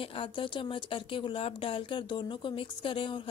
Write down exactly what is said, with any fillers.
आधा चम्मच अर्के गुलाब डालकर दोनों को मिक्स करें और